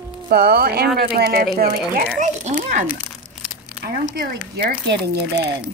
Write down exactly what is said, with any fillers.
Bo and Brooklyn are filling. Yes, I am. I don't feel like you're getting it in.